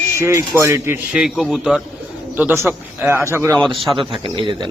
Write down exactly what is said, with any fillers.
সেই কোয়ালিটির সেই কবুতর। তো দর্শক আশা করি আমাদের সাথে থাকেন। এই যে দেন